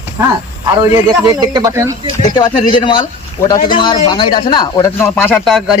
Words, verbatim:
হ্যাঁ আর ওই যে দেখতে পাচ্ছেন দেখতে পাচ্ছেন রিজেন্ট মাল, ওটা হচ্ছে তোমার ভাঙাইট আছে না, ওটা তোমার পাঁচ হাজার টাকা গাড়ি